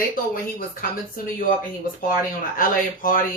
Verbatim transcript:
They thought when he was coming to New York and he was partying on an L A party